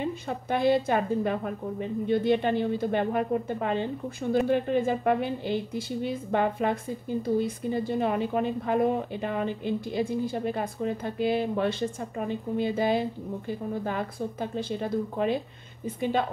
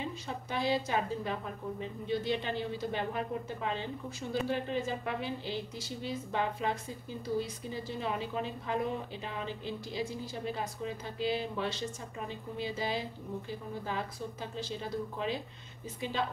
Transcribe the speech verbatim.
সপ্তাহে চার দিন ব্যবহার করবেন। যদি এটা নিয়মিত ব্যবহার করতে পারেন খুব সুন্দর একটা রেজাল্ট পাবেন। এই তিসি বীজ বা ফ্লাক্সসিড কিন্তু স্কিনের জন্য অনেক অনেক ভালো। এটা অনেক অ্যান্টি এজিং হিসাবে কাজ করে থাকে, বয়সের ছাপটা অনেক কমিয়ে দেয়, মুখে কোনো দাগ ছোপ থাকলে সেটা দূর করে, স্কিনটা